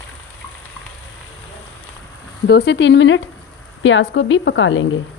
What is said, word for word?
दो से तीन मिनट प्याज को भी पका लेंगे।